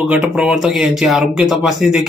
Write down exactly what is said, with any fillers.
गट प्रवर्तक यांची आरोग्य तपासणी देखील